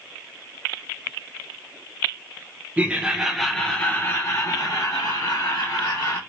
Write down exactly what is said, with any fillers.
(no speech)